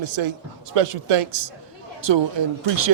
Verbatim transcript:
to say special thanks to and appreciate